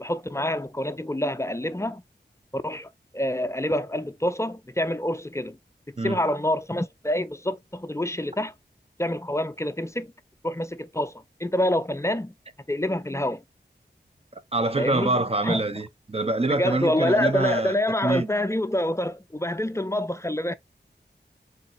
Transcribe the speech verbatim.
بحط معاها المكونات دي كلها بقلبها، بروح اقلبها في قلب الطاسه، بتعمل قرص كده، بتسيبها على النار خمس دقائق بالظبط، تاخد الوش اللي تحت، تعمل قوام كده، تمسك تروح ماسك الطاسه. انت بقى لو فنان هتقلبها في الهواء. على فكره انا بعرف اعملها دي، ده بقلبها كمان. بجد والله؟ لا ده انا ده انا ياما عملتها دي وبهدلت المطبخ، خلي بالك.